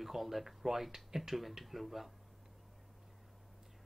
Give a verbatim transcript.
We call that right atrioventricular valve.